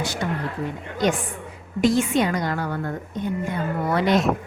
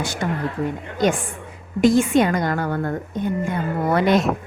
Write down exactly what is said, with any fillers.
നഷ്ടമായി പോയിന്. Yes, D C ആണ് കാണാൻ വന്നത്. എൻ്റെ മോനെ